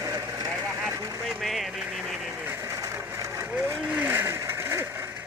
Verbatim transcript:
ใครว่าห้าทุ่มไม่แม่นี่นี่นี่นี่